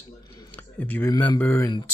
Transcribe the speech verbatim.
If you remember in